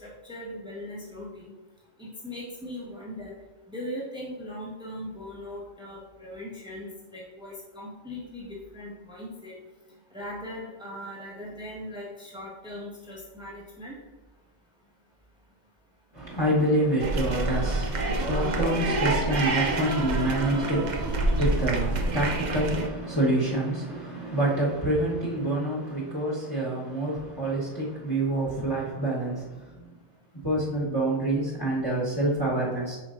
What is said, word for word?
structured wellness routine. It makes me wonder, do you think long term burnout uh, preventions requires completely different mindset rather uh, rather than like short term stress management? I believe it uh, does. Short-term stress can often be managed with uh, practical solutions, but uh, preventing burnout requires a more holistic view of life balance, personal boundaries, and uh, self-awareness.